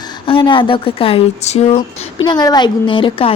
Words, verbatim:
അങ്ങനെ അതൊക്കെ കഴിച്ചു. പിന്നെ ഞങ്ങൾ വൈകുന്നേരമൊക്കെ